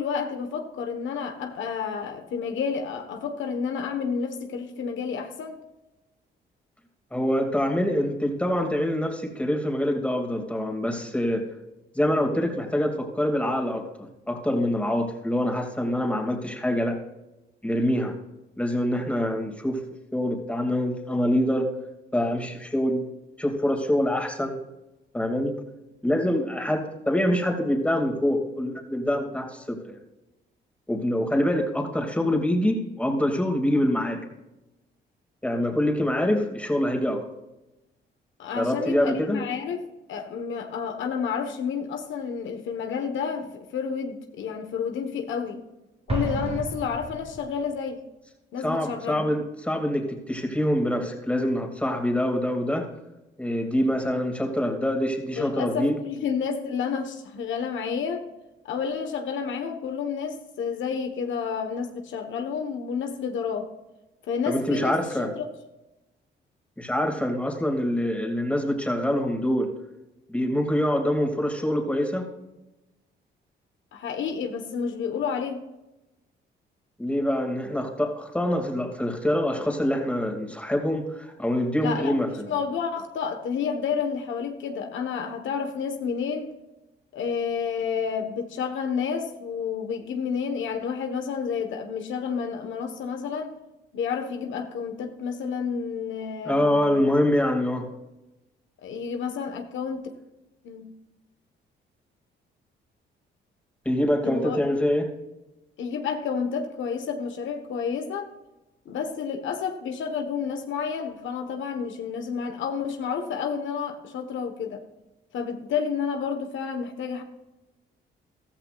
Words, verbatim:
الوقت بفكر ان انا ابقى في مجالي، افكر ان انا اعمل لنفسي كارير في مجالي احسن. هو تعمل انت طبعا تعملي لنفسك كارير في مجالك ده افضل طبعا، بس زي ما انا قلت لك محتاجه تفكري بالعقل اكتر اكتر من العواطف، اللي هو انا حاسه ان انا ما عملتش حاجه، لا نرميها. لازم ان احنا نشوف الشغل بتاعنا، انا ليدر فامشي في شغل، شوف فرص شغل احسن. فاهماني؟ لازم حد طبيعي، مش حد بيبدأ من فوق، كلنا بنبدأ من تحت الصفر يعني. وبن- وخلي بالك اكتر شغل بيجي وافضل شغل بيجي بالمعارف، يعني لما يكون ليكي معارف الشغل هيجي اكتر. عشان جربتي دي يبقى قبل ليك كده؟ معارف. آه، م- آه، انا ما اعرفش مين اصلا اللي في المجال ده ف- فرود، يعني فرودين فيه قوي. كل ده الناس اللي اعرفها ناس شغاله زي ناس صعب بتشغل. صعب صعب انك تكتشفيهم بنفسك، لازم هتصاحبي ده وده وده. إيه، دي مثلا شاطره في ده، دي ش- دي شاطره في للاسف دي. كل الناس اللي انا شغاله معايا او اللي انا شغاله معاهم كلهم ناس زي كده، ناس بتشغلهم وناس ادارات. طب فناس انت في مش ناس عارفه شاطره. مش عارفه ان اصلا اللي, اللي الناس بتشغلهم دول بي- ممكن يقع قدامهم فرص شغل كويسه؟ حقيقي بس مش بيقولوا عليه. ليه بقى؟ ان احنا أخط- اخطأنا في في اختيار الاشخاص اللي احنا نصاحبهم او نديهم لا لا، قيمة في مش ال... موضوع اخطأت، هي الدايره اللي حواليك كده. انا هتعرف ناس منين؟ آه، بتشغل ناس وبتجيب منين؟ يعني واحد مثلا زي ده بيشغل من- منصة مثلا، بيعرف يجيب اكونتات مثلا. اه آه، المهم يعني اه. يجيب مثلا اكونت. يجيب اكونتات هو يعمل فيها ايه؟ يجيب اكونتات كويسة بمشاريع كويسة، بس للأسف بيشغل بيهم ناس معين. فأنا طبعا مش الناس المعين أو مش معروفة أوي إن أنا شاطرة وكده، فبالتالي إن أنا برضو فعلا محتاجة